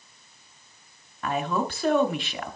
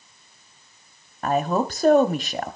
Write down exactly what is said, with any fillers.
I hope so, Michelle.